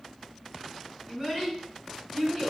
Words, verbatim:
You ready? Here we go.